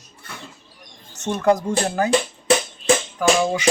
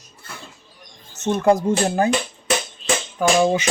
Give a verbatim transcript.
ফুল কাজ বুঝেন নাই তারা অবশ্যই